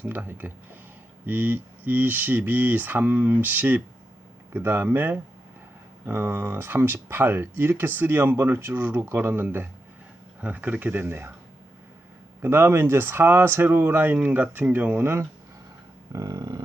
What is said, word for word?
있습니다. 이렇게 이, 이십이, 삼십, 그 다음에 어, 삼십팔 이렇게 쓰리 원본을 쭈르륵 걸었는데 어, 그렇게 됐네요. 그 다음에 이제 사 세로 라인 같은 경우는 어,